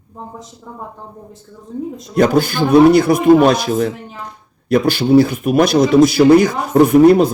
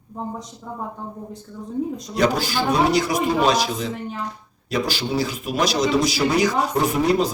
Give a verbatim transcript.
Вам ваші права та обов'язки зрозуміли? Що я прошу, щоб ви мені їх розтлумачили. Я прошу, щоб ви мені їх розтлумачили, тому що ми їх розуміємо з